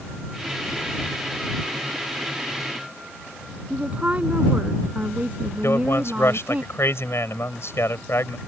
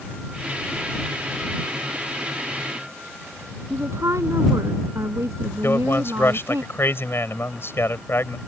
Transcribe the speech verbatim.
He's a kinder word, I wait for the Joe once rushed like a crazy man among the scattered fragments.